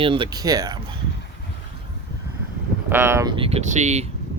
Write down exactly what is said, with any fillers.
in the cab. Um, you can see